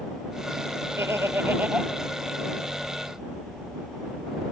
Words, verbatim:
(no speech)